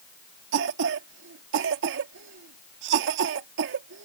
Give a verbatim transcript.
(no speech)